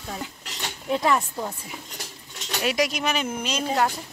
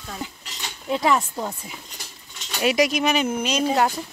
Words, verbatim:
এটা আস্ত আছে। এইটা কি মানে মেন গাছ?